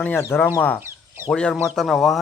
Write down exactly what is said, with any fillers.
ધરામાં ખોડિયાર માતાના વાહન